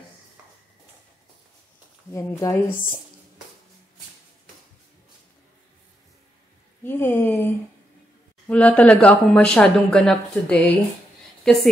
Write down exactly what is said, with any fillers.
Yan guys. Yay! Wala talaga akong masyadong ganap today. Kasi